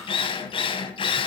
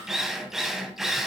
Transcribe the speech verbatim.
(no speech)